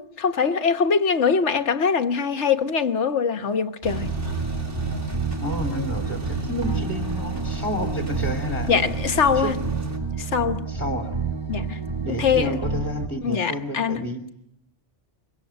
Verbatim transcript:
Không phải em không biết Ngang Ngửa, nhưng mà em cảm thấy là hay hay cũng Ngang Ngửa gọi là Hậu Về Mặt Trời. Ồ, Ngang Ngửa Trời Trời chị đến sau Hậu Về Mặt Trời hay là? Dạ sau á, sau. Sau à? Dạ. Để Theo... em có thời gian tìm hiểu dạ, hơn về anh... tại vì